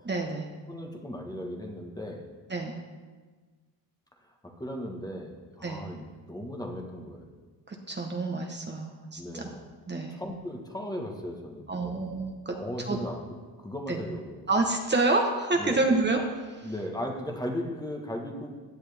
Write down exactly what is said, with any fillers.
네네. 손을 쪼끔 많이 가긴 했는데 네. 아 끓였는데 네. 아 이 너무 담백한 거예요. 그쵸. 너무 맛있어요 진짜. 네. 네. 처음 그 처음 해 봤어요 저는 그거. 어 그러니까 어 저 저는 아 그 그것만 네. 생각을 해요. 아 진짜요? 그 네. 정도요? 네. 아 그냥 갈비 그 갈빗국